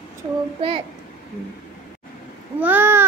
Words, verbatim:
So bad. Hmm. Wow.